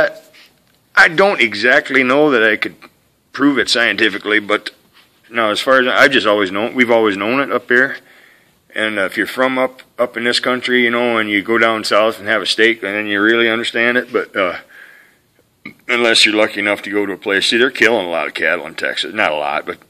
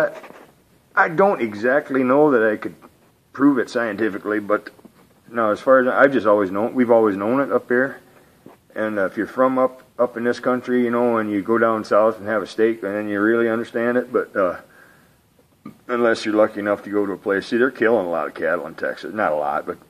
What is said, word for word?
I don't exactly know that I could prove it scientifically, but no, as far as I've just always known, we've always known it up here. And uh, if you're from up up in this country, you know, and you go down south and have a steak, then you really understand it. But uh, unless you're lucky enough to go to a place, see, they're killing a lot of cattle in Texas. Not a lot, but